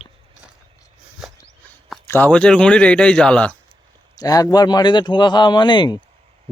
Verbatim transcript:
কাগজের ঘুড়ির এইটাই জ্বালা, একবার মাটিতে ঠুকা খাওয়া মানে